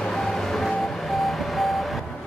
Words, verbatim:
(no speech)